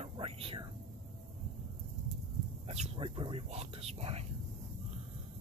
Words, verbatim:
They're right here. That's right where we walked this morning.